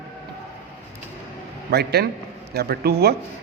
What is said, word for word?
by ten, यहाँ पे to हुआ,